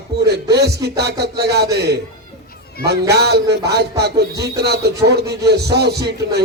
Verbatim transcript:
पूरे देश की ताकत लगा दे। बंगाल में भाजपा को जीतना तो छोड़ दीजिए, सौ सीट नहीं